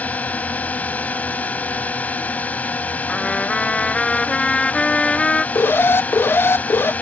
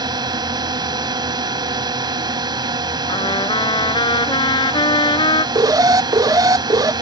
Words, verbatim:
(no speech)